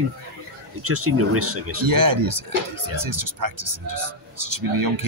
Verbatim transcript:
It's just in your wrists, I guess. Yeah, it is. It is. Yeah. It's, it's just practice and just, it should be the young kids.